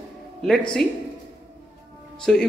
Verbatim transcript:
Let's see. So you